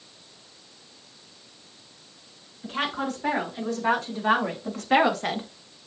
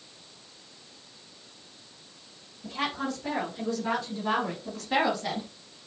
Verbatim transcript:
A cat caught a sparrow and was about to devour it, but the sparrow said,